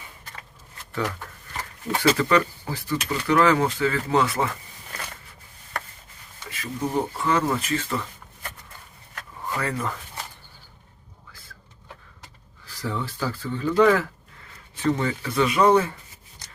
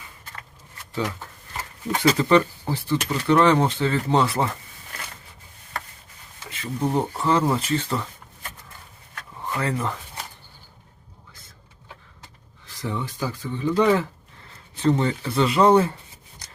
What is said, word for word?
Так. І все, тепер ось тут протираємо все від масла. Щоб було гарно, чисто, хайно. Ось. Все, ось так це виглядає. Цю ми зажали.